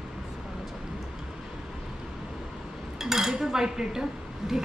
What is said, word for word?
ये तो white plate है।